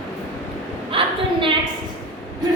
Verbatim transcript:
Up to next